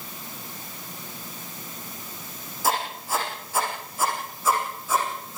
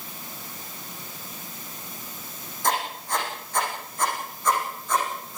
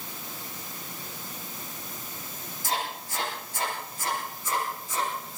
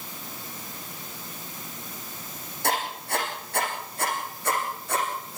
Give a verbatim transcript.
(no speech)